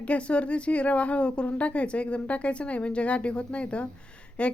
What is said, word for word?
गॅसवरतीच रवा हळू करून टाकायचं, एकदम टाकायचं नाही म्हणजे गाठी होत नाही. तर एक